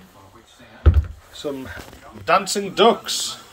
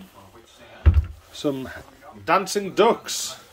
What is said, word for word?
Some dancing ducks.